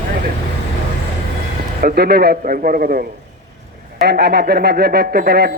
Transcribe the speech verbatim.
ধন্যবাদ। আমি পরে কথা বলবো। আমাদের মাঝে বক্তব্য